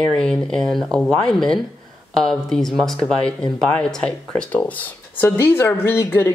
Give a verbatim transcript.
pairing and alignment of these muscovite and biotite crystals. So these are really good